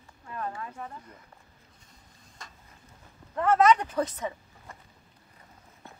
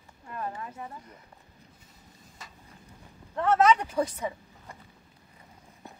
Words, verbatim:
Ne var aşağıda? Daha verdi poşları.